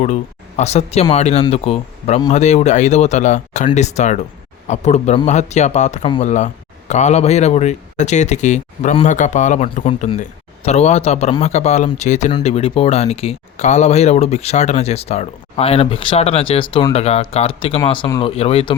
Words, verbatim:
దేవుడు అసత్యమాడినందుకు బ్రహ్మదేవుడి ఐదవ తల ఖండిస్తాడు. అప్పుడు బ్రహ్మహత్యా పాతకం వల్ల కాలభైరవుడి చేతికి బ్రహ్మకపాలం అంటుకుంటుంది. తరువాత బ్రహ్మకపాలం చేతి నుండి విడిపోవడానికి కాలభైరవుడు భిక్షాటన చేస్తాడు. ఆయన భిక్షాటన చేస్తూ ఉండగా కార్తీక మాసంలో ఇరవై తొమ్మిది